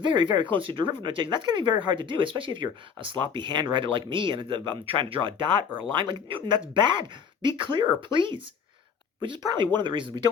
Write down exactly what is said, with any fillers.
very, very close to derivative notation. That's going to be very hard to do, especially if you're a sloppy handwriter like me and I'm trying to draw a dot or a line like Newton. That's bad. Be clearer, please. Which is probably one of the reasons we don't